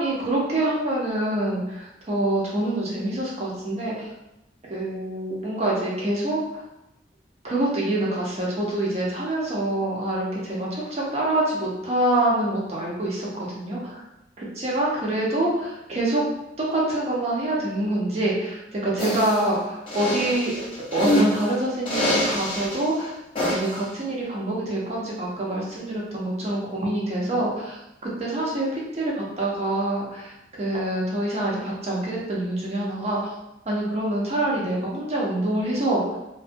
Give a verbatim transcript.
이 그렇게 하면은 더 저는 더 재밌었을 것 같은데 그 뭔가 이제 계속 그것도 이해는 갔어요. 저도 이제 사면서 아 이렇게 제가 척척 따라가지 못하는 것도 알고 있었거든요. 그치만 그래도 계속 똑같은 것만 해야 되는 건지 그러니까 제가 어디 어떤 다른 선생님한테 가서도 이제 같은 일이 반복이 될 건지가 아까 말씀드렸던 것처럼 고민이 돼서 그때 사실 피티를 받다가 그 더 이상 이제 받지 않게 됐던 이유 중에 하나가 '아니 그러면 차라리 내가 혼자 운동을 해서'